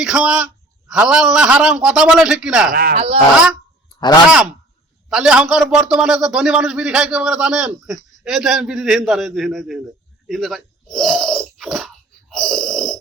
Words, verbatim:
খাওয়া হালাল না হারাম কথা বলে ঠিক কিনা? হারাম। তাহলে এখনকার বর্তমানে যে ধনী মানুষ বিড়ি খাই করে জানেন? এই দেখেন বিড়ি দেখেন ধরে দেখেন